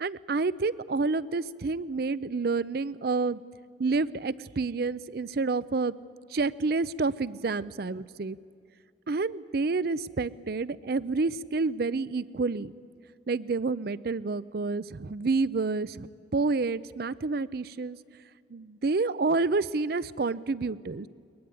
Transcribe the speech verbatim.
And I think all of this thing made learning a lived experience instead of a checklist of exams, I would say. And they respected every skill very equally. Like they were metal workers, weavers, poets, mathematicians. They all were seen as contributors.